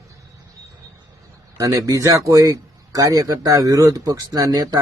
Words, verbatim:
અને બીજા કોઈ કાર્યકર્તા વિરોધ પક્ષના નેતા